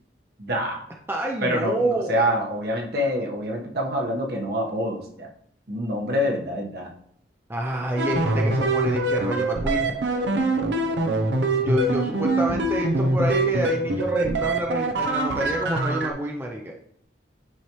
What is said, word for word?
Da. Ay, Pero no, o no. sea, obviamente, obviamente estamos hablando que no apodos, ya. Un nombre de verdad es Da. Ay, hay gente que se pone de que Rayo McQueen. Yo, yo supuestamente he visto por ahí que hay niños registrados en la, reg- en la notaría como Rayo McQueen, marica.